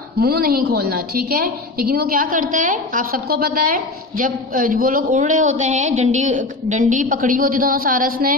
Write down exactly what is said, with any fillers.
मुंह नहीं खोलना, ठीक है। लेकिन वो क्या करता है, आप सबको पता है, जब वो लोग उड़ रहे होते हैं, डंडी डंडी पकड़ी होती दोनों सारस ने,